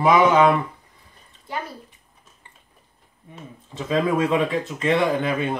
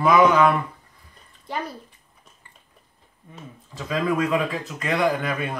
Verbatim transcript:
Tomorrow, um... Yummy. Mm. As a family, we're going to get together and having